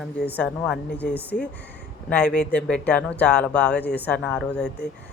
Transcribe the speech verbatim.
చేశాను, అన్నీ చేసి నైవేద్యం పెట్టాను. చాలా బాగా చేశాను ఆ రోజైతే.